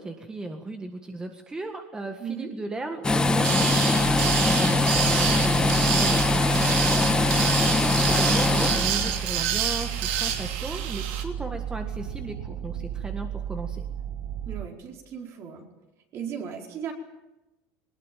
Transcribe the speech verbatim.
qui a écrit, heu, Rue des boutiques obscures, heu, Mmh mh. Philippe Delerme également, hein, à miser sur l'ambiance, les sensations, mais tout en restant accessible et court, donc c'est très bien pour commencer. Ouais, pile ce qu'il me faut, hein. Et dis-moi, est-ce qu'il y a